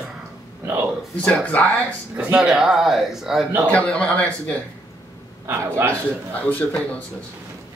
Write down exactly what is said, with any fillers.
No. You said because I asked? It's not that I asked. I, no. Okay, I'm, I'm asking again. All right, well, what's your opinion on this?